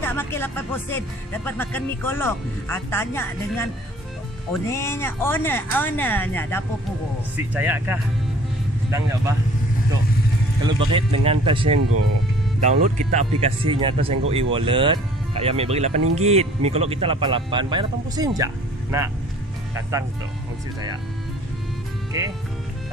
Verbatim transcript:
Tak makan lapan peratus dapat makan mi kolok. Ah, tanya dengan ownernya, owner, ownernya Dapur Puro. Si Cayak kah? Sedang tak bah? Tuh, kalau berit dengan Tasenggo, download kita aplikasinya Tasenggo e-wallet. Ayam mi beri lapan ringgit, mi kolok kita lapan lapan, bayar lapan puluh sen je. Nah, datang tu, si Cayak. Okey.